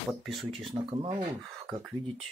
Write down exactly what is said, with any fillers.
Подписывайтесь на канал. Как видите,